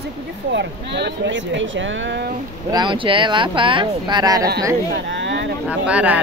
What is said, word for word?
de fora. Ah, feijão. Pra onde é? Lá para Pararas, né? Parara, lá Pararas.